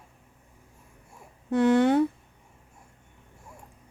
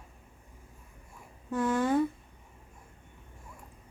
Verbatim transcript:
Hı?